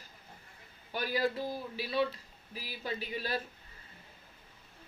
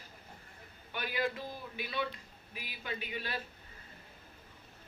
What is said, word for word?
or you have to denote the particular